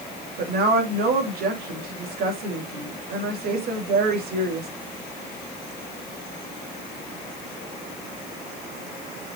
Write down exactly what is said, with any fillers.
But now I've no objection to discussing with you, and I say so very seriously.